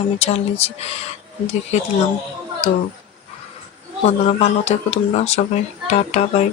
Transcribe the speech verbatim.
আমি চালিয়েছি, দেখিয়ে দিলাম। তো বন্ধুরা ভালো থেকো তোমরা সবাই, টাটা বাই।